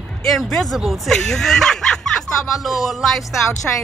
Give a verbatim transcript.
invisible too. You feel me? I start my little lifestyle change